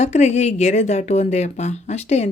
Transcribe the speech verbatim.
ಅಕ್ರೆಗೆ ಈ ಗೆರೆ ದಾಟು ಅಂದೆಯಪ್ಪ ಅಷ್ಟೇ.